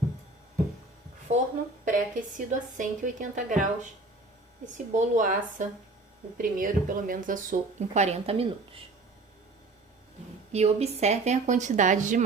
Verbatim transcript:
Forno pré-aquecido a cento e oitenta graus. Esse bolo assa, o primeiro pelo menos assou em quarenta minutos. E observem a quantidade de